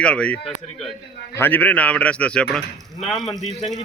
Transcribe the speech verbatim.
ਗੱਲ ਬਾਈ ਸਤਿ ਸ੍ਰੀ ਅਕਾਲ ਜੀ। ਹਾਂਜੀ ਵੀਰੇ ਨਾਮ ਐਡਰੈਸ ਦੱਸਿਓ ਆਪਣਾ। ਨਾਮ ਮਨਦੀਪ ਸਿੰਘ ਜੀ,